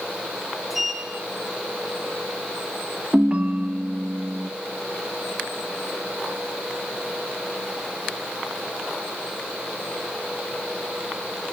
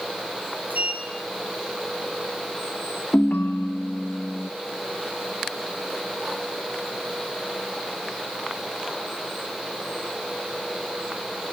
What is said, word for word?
(no speech)